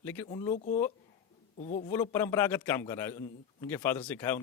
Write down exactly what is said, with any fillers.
लेकिन उन लोगों को वो वो लोग परंपरागत काम कर रहा है, उनके फादर सिखाया।